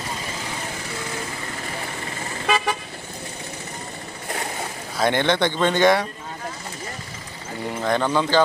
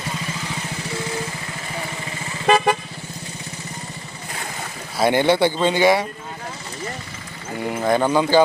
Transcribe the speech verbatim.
ఆయన వెళ్ళాక తగ్గిపోయిందిగా ఆయన ఉన్నంతగా